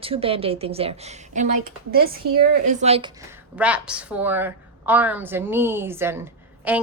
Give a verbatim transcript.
two Band-Aid things there. And like this here is like wraps for arms and knees and